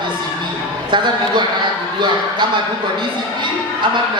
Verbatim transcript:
D C P. Sasa nilikuwa nataka kujua kama tuko D C P ama